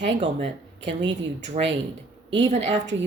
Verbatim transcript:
entanglement can leave you drained even after you